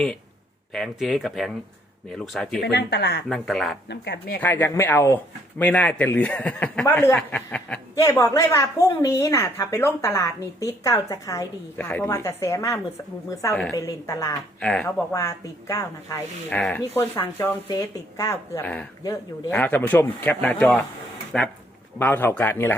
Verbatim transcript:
นี่แผงเจ๊กับแผงเนี่ยลูกสาวเจ๊ไปนั่งตลาดนั่งตลาดน้ำกัดแม่ถ้ายังไม่เอาไม่น่าจะเหลือบ่เหลือเจ๊บอกเลยว่าพรุ่งนี้น่ะถ้าไปลงตลาดนี่ติดเก้าจะขายดีค่ะเพราะว่าจะแสมากมือมือเศร้าไปเล่นตลาดเขาบอกว่าติดเก้านะขายดีมีคนสั่งจองเจ๊ติดเก้าเกือบเยอะอยู่เด้อเอาท่านผู้ชมแคปหน้าจอนะครับเบาเท่ากันนี่แหละ